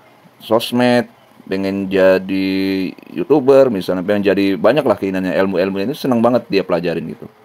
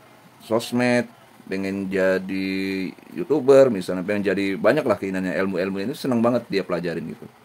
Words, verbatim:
sosmed, pengen jadi YouTuber misalnya, pengen jadi banyak lah keinginannya, ilmu-ilmu ini senang banget dia pelajarin gitu.